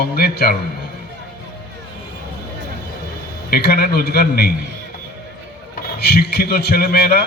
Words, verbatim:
সঙ্গে চারণ ভোগে। এখানে রোজগার নেই। শিক্ষিত ছেলেমেয়েরা